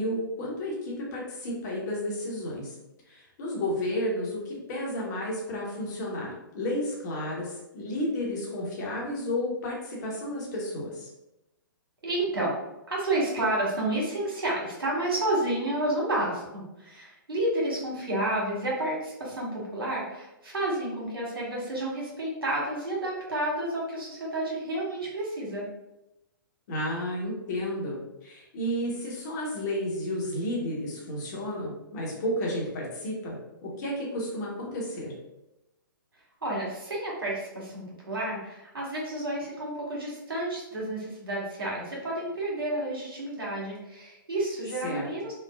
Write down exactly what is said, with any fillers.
E o quanto a equipe participa aí das decisões. Nos governos, o que pesa mais para funcionar? Leis claras, líderes confiáveis ou participação das pessoas? Então, as leis claras são essenciais, tá? Mas sozinhas elas não bastam. Líderes confiáveis e a participação popular fazem com que as regras sejam respeitadas e adaptadas ao que a sociedade realmente precisa. Ah, entendo. E se só as leis e os líderes funcionam, mas pouca gente participa, o que é que costuma acontecer? Olha, sem a participação popular, as decisões ficam um pouco distantes das necessidades reais e podem perder a legitimidade. Isso gera menos Certo.